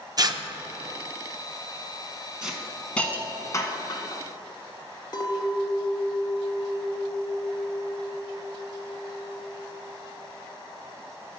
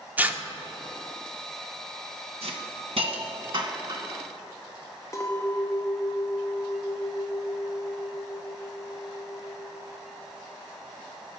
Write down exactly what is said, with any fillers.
(no speech)